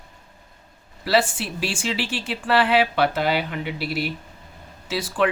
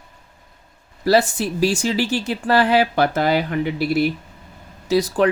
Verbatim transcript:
plus C B C D की कितना है पता है हंड्रेड डिग्री, तो इसको